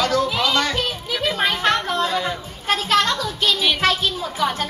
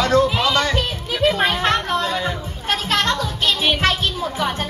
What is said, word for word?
มาดูพร้อมไหมนี่พี่ไม้ข้ามเลยกติกาก็คือกินใครกินหมดก่อนชนะ